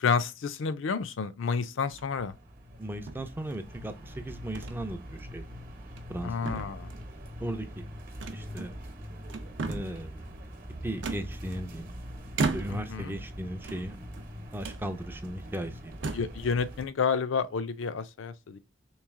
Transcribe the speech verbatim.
Fransızcasını biliyor musun? Mayıs'tan sonra. Mayıs'tan sonra evet. Çünkü altmış sekiz Mayıs'ını anlatıyor şey. Fransa'da. Oradaki işte eee hippie gençliğinin işte üniversite gençliğinin şeyi taş kaldırışının hikâyesiydi. Yö yönetmeni galiba Olivier Assayas da değil.